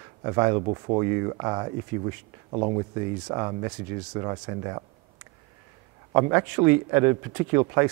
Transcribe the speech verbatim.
available for you uh, if you wish, along with these um, messages that I send out. I'm actually at a particular place